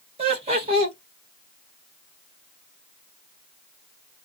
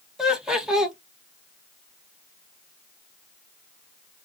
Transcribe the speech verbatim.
(no speech)